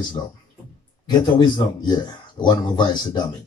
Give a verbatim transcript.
Wisdom. Get a wisdom. Yeah. The one who provides the damage.